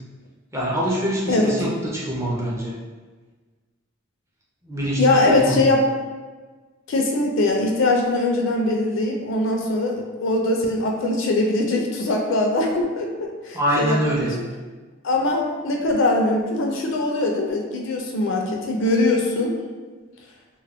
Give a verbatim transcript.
Yani alışveriş listesi Evet. yapıp da çıkılmalı bence. Bilinçli bir Ya evet şey şekilde. yap kesinlikle, yani ihtiyacını önceden belirleyip ondan sonra orada senin aklını çelebilecek tuzaklardan şey Aynen öyle. yapabilir. Ama ne kadar mümkün? Hani şu da oluyor değil mi? Gidiyorsun markete, görüyorsun.